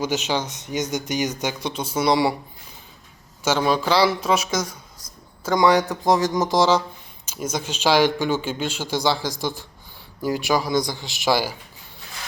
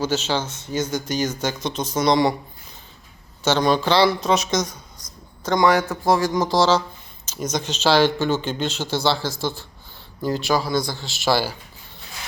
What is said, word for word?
буде ще їздити, їздити. Як тут в основному термоекран трошки тримає тепло від мотора і захищає від пилюки. Більше той захист тут ні від чого не захищає.